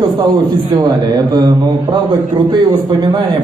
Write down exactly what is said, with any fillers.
Стало фестиваля. Это, ну, правда, крутые воспоминания.